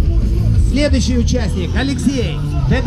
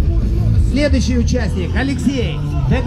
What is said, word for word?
Следующий участник Алексей.